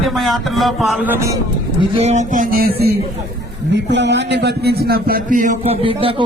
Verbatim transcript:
యాత్రలో పాల్గొని విజయవంతం చేసి విప్లవాన్ని బతికించిన ప్రతి ఒక్క బిడ్డకు